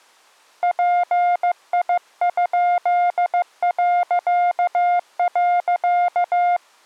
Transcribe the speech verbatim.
(no speech)